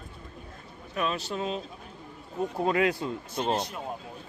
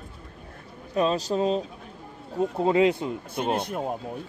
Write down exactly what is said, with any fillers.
明日のここレースとか。